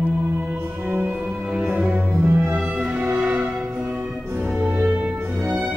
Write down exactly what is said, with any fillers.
(no speech)